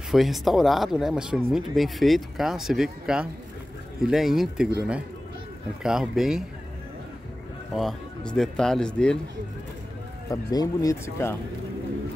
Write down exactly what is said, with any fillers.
Foi restaurado, né? Mas foi muito bem feito o carro. Você vê que o carro ele é íntegro, né? Um carro bem... Ó, os detalhes dele. Tá bem bonito esse carro.